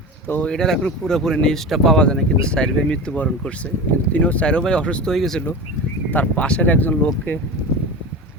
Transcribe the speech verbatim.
তো এটার এখন পুরোপুরি নিউজটা পাওয়া যায় না, কিন্তু চার ভাই মৃত্যুবরণ করছে। কিন্তু তিনিও চারো ভাই অসুস্থ হয়ে গেছিলো, তার পাশের একজন লোককে